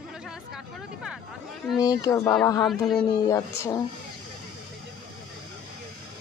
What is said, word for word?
মেয়েকে ওর বাবা হাত ধরে নিয়ে যাচ্ছে।